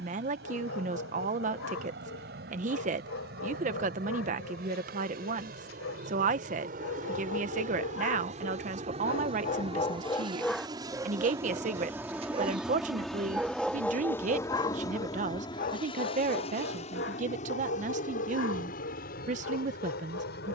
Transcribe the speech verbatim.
a man like you who knows all about tickets. And he said, you could have got the money back if you had applied at once. So I said, give me a cigarette now and I'll transfer all my rights in the business to you. And he gave me a cigarette, but unfortunately, I didn't drink it, and she never does. I think I'd fare it better than to give it to that nasty union, bristling with weapons and